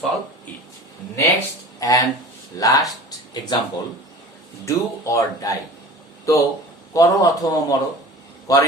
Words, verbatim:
solve it. Next and last example, do or die. তো করো অথবা মরো, করে